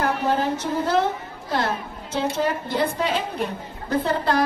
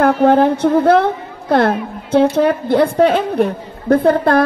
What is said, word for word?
Pakuaran Cibubel K. Cecep J S P N G beserta